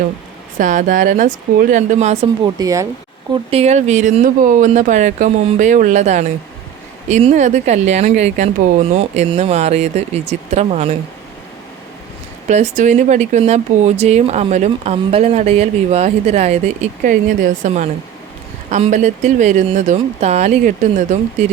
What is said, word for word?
സാധാരണ സ്കൂൾ രണ്ട് മാസം പൂട്ടിയാൽ കുട്ടികൾ വിരുന്നു പോകുന്ന പഴക്കം മുമ്പേ ഉള്ളതാണ്. ഇന്ന് അത് കല്യാണം കഴിക്കാൻ പോകുന്നു എന്ന് മാറിയത് വിചിത്രമാണ്. പ്ലസ് ടുവിന് പഠിക്കുന്ന പൂജയും അമലും അമ്പലനടയിൽ വിവാഹിതരായത് ഇക്കഴിഞ്ഞ ദിവസമാണ്. അമ്പലത്തിൽ വരുന്നതും താലി കെട്ടുന്നതും തിരി